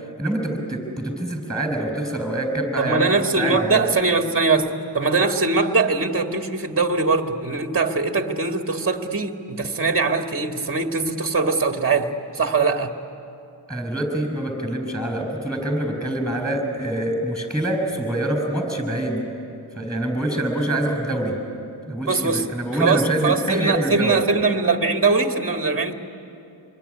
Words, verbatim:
انما انت كنت كنت بتنزل تتعادل او تخسر او ايا كان طب بقى، ما ده يعني نفس المبدأ، تتعادل. ثانية بس ثانية بس. طب ما ده نفس المبدأ اللي انت بتمشي بيه في الدوري برضه، ان انت فرقتك بتنزل تخسر كتير. انت السنة دي عملت ايه؟ انت السنة دي بتنزل تخسر بس او تتعادل، صح ولا لا؟ انا دلوقتي ما بتكلمش على بطوله كامله، بتكلم على آه، مشكله صغيره في ماتش بعينه. فيعني انا ما بقولش انا ما بقولش انا عايز اخد دوري، انا ما بقولش بص كده، بص انا بقول انا مش خلاص عايز خلاص، سيبنا اتاهل من سيبنا الدوري. سيبنا من ال أربعين دوري، سيبنا من ال أربعين